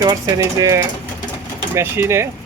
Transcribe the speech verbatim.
দেখতে পাচ্ছেন এই যে মেশিনে